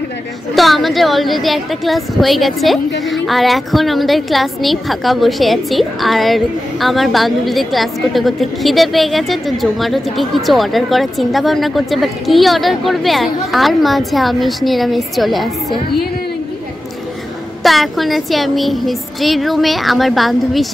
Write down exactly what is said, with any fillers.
তো আমাদের অলরেডি একটা ক্লাস হয়ে গেছে আর এখন আমাদের ক্লাস নেই, ফাঁকা বসে আছি। আর আমার বান্ধবীদের ক্লাস করতে করতে খিদে পেয়ে গেছে, তো জোম্যাটো থেকে কিছু অর্ডার করার চিন্তা ভাবনা করছে, বাট কি অর্ডার করবে আর মাঝে আমিষ নিরামিষ চলে আসছে। তো এখন আছি আমি হিস্ট্রির রুমে আমার বান্ধবীর